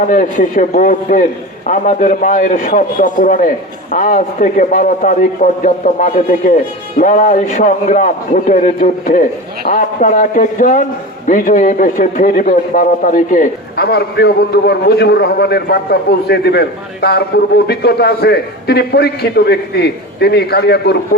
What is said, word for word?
শেষে ভোট দেন আমাদের মায়ের স্বপ্ন পূরণে। আজ থেকে বারো তারিখ পর্যন্ত মাঠে থেকে লড়াই সংগ্রাম ভোটের যুদ্ধে আপনারা এক একজন বিজয়ী বেশে ফিরবেন। বারো তারিখে আমার প্রিয় বন্ধুবর মুজিবুর রহমানের বার্তা পৌঁছে দিবেন। তার পূর্ব অভিজ্ঞতা আছে, তিনি পরীক্ষিত ব্যক্তি, তিনি কালিয়াকৈর